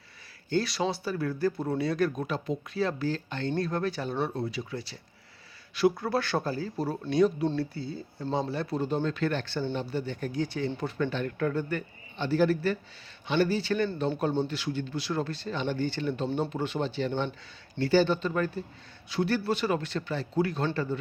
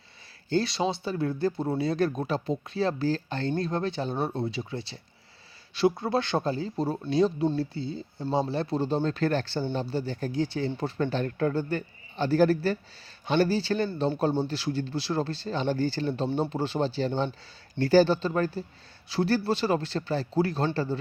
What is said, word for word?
এই সংস্থার বিরুদ্ধে পুরো নিয়োগের গোটা প্রক্রিয়া বেআইনিভাবে চালানোর অভিযোগ রয়েছে। শুক্রবার সকালেই পুরো নিয়োগ দুর্নীতি মামলায় পুরোদমে ফের অ্যাকশনে নামতে দেখা গিয়েছে এনফোর্সমেন্ট ডাইরেক্টরেটদের আধিকারিকদের। হানা দিয়েছিলেন দমকল মন্ত্রী সুজিত বসুর অফিসে, হানা দিয়েছিলেন দমদম পুরসভার চেয়ারম্যান নিতাই দত্তর বাড়িতে। সুজিত বসুর অফিসে প্রায় কুড়ি ঘন্টা ধরে